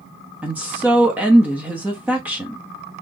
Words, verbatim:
and so ended his affection.